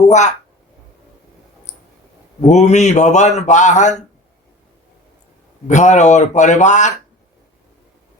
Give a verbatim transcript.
हुआ। भूमि, भवन, वाहन, घर और परिवार